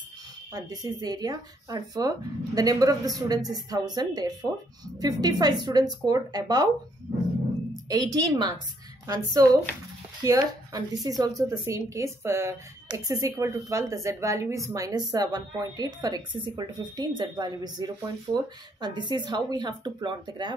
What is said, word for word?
and this is the area, and for the number of the students is one thousand, therefore fifty-five students scored above eighteen marks. And so here, and this is also the same case, for x is equal to twelve, the z value is minus uh, one point eight, for x is equal to fifteen, z value is zero point four, and this is how we have to plot the graph.